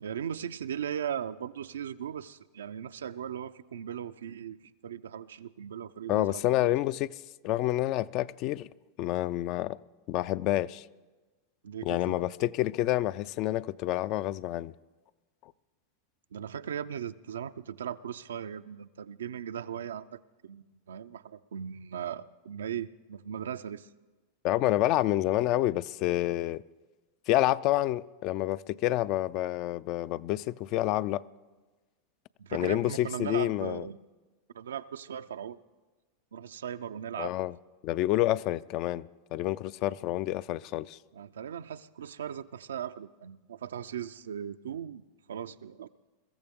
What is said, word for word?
ريمبو ستة دي اللي هي برضه سي اس جو، بس يعني نفس اجواء اللي هو في قنبله وفي في فريق بيحاول يشيل القنبله وفريق اه بيدافع عن بس انا القنبله. ريمبو ستة رغم ان انا لعبتها كتير ما ما بحبهاش. دي يعني كده. ما بفتكر كده بحس ان انا كنت بلعبها غصب عني. ده انا فاكر يا ابني، ده انت زمان كنت بتلعب كروس فاير يا ابني، ده انت الجيمنج ده هوايه عندك من ايام ما احنا كنا كنا ايه كنا في المدرسه لسه. اه ما انا بلعب من زمان قوي، بس آه، في العاب طبعا لما بفتكرها ب- ب- ب- ببسط، وفي العاب لا. يعني فاكر يا ريمبو ابني ما كنا ستة دي بنلعب ما كنا بنلعب كروس فاير فرعون، نروح السايبر ونلعب. اه ده بيقولوا قفلت كمان تقريبا، كروس فاير فرعون دي قفلت خالص. يعني تقريبا حاسس كروس فاير ذات نفسها قفلت، يعني هو فتحوا سيز اتنين خلاص كده.